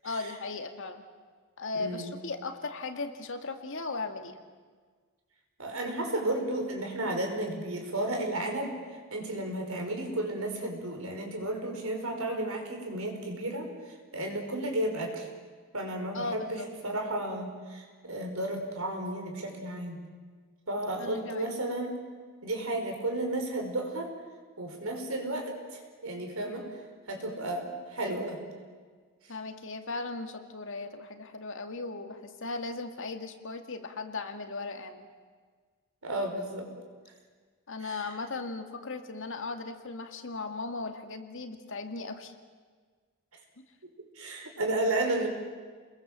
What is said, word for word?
اه دي حقيقة فعلا. آه بس شوفي امم اكتر حاجة انتي شاطرة فيها واعمليها. انا حاسه برضو ان احنا عددنا كبير فورق العنب. انت لما هتعملي كل الناس هتدوق، لان انت برضو مش هينفع تاخدي معاكي كميات كبيره، لان الكل جايب اكل. فانا ما اه بحبش بالظبط. بصراحه دار الطعام يعني بشكل عام. انا فقلت كمان. مثلا دي حاجه كل الناس هتدوقها، وفي نفس الوقت يعني فاهمه هتبقى حلوه. فاهمك، هي فعلا شطورة، هي تبقى حاجة حلوة قوي، وبحسها لازم في اي ديش بارتي يبقى حد عامل ورق عنب. اه بالظبط. انا عامة فكرة ان انا اقعد الف المحشي مع ماما والحاجات دي بتتعبني قوي. انا قلقانه